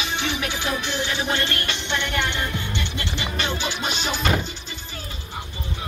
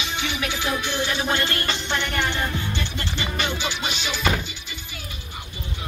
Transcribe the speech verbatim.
You make it so good, I don't wanna leave, but I gotta know what what's your